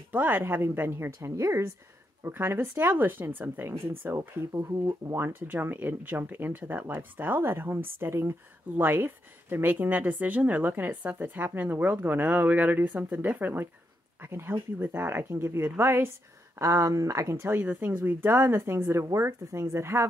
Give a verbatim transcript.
But having been here ten years, we're kind of established in some things. And so people who want to jump in, jump into that lifestyle, that homesteading life, they're making that decision. They're looking at stuff that's happening in the world going, oh, we got to do something different. Like, I can help you with that. I can give you advice. Um, I can tell you the things we've done, the things that have worked, the things that haven't.